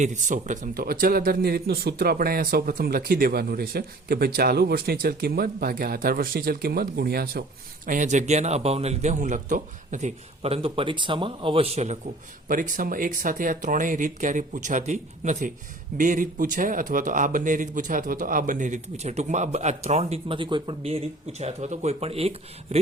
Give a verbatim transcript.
એ રીત સૌપ્રથમ તો અચલ આધારની રીતનું સૂત્ર આપણે અહીંયા સૌપ્રથમ લખી દેવાનું રહેશે કે ભાઈ ચાલુ વર્ષની ચલ કિંમત ભાગ્યા આધાર વર્ષની ચલ કિંમત ગુણ્યા સો. અહીંયા જગ્યાના અભાવના લીધે હું લખતો નથી, પરંતુ પરીક્ષામાં અવશ્ય લખવું. પરીક્ષામાં એક સાથે આ ત્રણેય રીત ક્યારેય પૂછાતી નથી. બે રીત પૂછાય અથવા તો આ બંને રીત પૂછાય અથવા તો આ બંને રીત પૂછાય. ટૂંકમાં આ ત્રણ રીતમાંથી કોઈ પણ બે રીત પૂછાય અથવા તો કોઈ પણ એક રીત